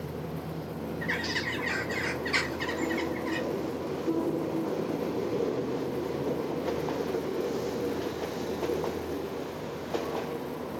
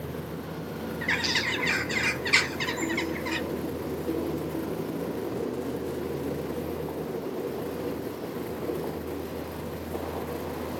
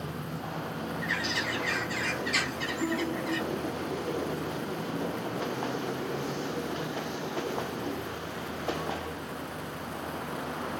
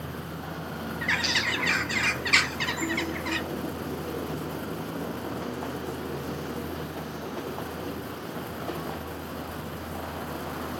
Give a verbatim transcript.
(no speech)